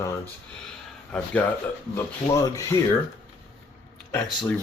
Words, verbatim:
times. I've got the plug here actually